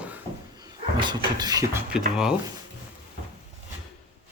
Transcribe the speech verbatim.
Ось тут вхід в підвал.